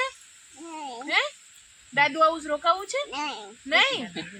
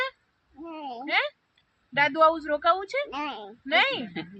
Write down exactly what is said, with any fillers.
હે દાદુ આવું રોકાવું છે નહીં